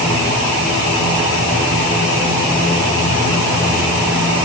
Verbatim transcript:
(no speech)